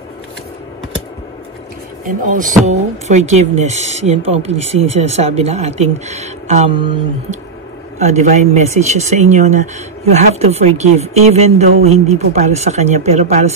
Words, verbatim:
And also, forgiveness. Yan po ang sinasabi ng ating um, uh, divine message sa inyo na you have to forgive even though hindi po para sa kanya pero para sa